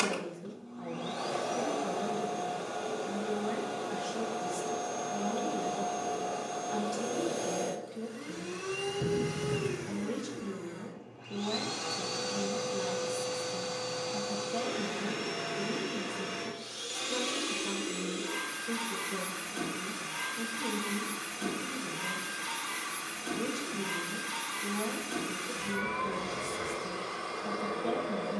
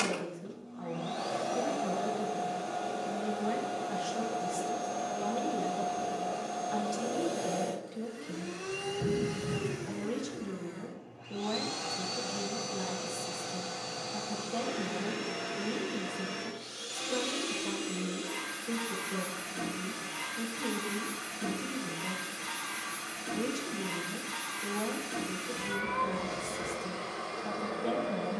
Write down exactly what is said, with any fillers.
ladies I human a short distance long enough. I'm taking care to a king. On reaching the river, we went to the game like a system. After ten minutes, we insisted, starting to come to me, since the club of family, and thinking into the river. Reaching the river, we went to the game like a system. After ten minutes,